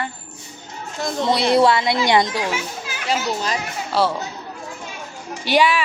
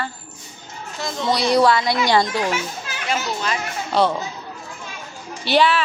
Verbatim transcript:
Mong iwanan yan doon. Yung bungat? Oo. Yeah.